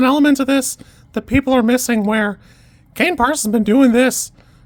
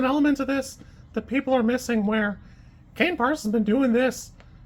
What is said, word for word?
An element of this that people are missing where Kane Parsons has been doing this